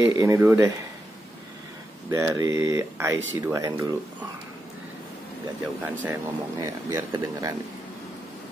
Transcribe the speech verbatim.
Ini dulu deh, dari I C dua N dulu. Gak jauhan saya ngomongnya biar kedengeran.